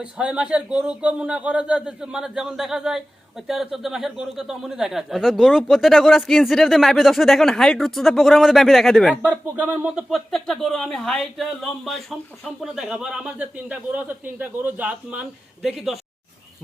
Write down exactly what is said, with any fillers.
ছয় মাসের গরুকে মনে করে যে মানে যেমন দেখা যায় ওই তেরো চোদ্দ মাসের গরুকে তো অমনি দেখা যায়। অর্থাৎ গরু প্রত্যেকটা গরু স্ক্রিন সেটে মাইপে দর্শক দেখুন হাইট উচ্চতা প্রোগ্রামের মধ্যে মাইপে দেখা দিবেন। একবার প্রোগ্রামের মধ্যে প্রত্যেকটা গরু আমি হাইট লম্বা সম্পূর্ণ দেখাবো। আর আমার যে তিনটা গরু আছে তিনটা গরু জাত মান দেখি দর্শক